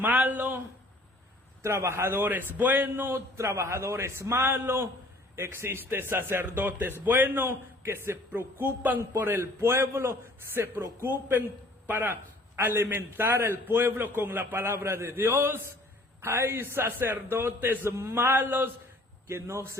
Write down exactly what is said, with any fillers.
malo, trabajadores buenos, trabajadores malos. Existen sacerdotes buenos que se preocupan por el pueblo, se preocupen para alimentar al pueblo con la palabra de Dios. Hay sacerdotes malos que no se